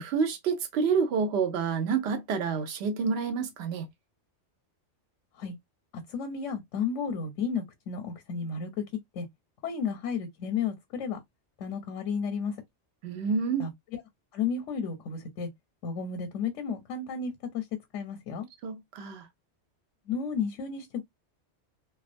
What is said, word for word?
工夫して作れる方法が何かあったら教えてもらえますかね？はい。厚紙や段ボールを瓶の口の大きさに丸く切って、コインが入る切れ目を作れば、蓋の代わりになります。うーん、ラップやアルミホイルをかぶせて、輪ゴムで留めても簡単に蓋として使えますよ。そっか。布を二重にして